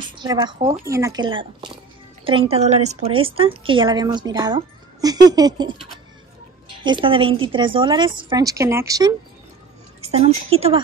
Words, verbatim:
rebajó en aquel lado. treinta dólares por esta, que ya la habíamos mirado. Esta de veintitrés dólares, French Connection. Están un poquito bajo.